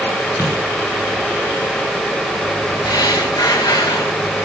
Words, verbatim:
(no speech)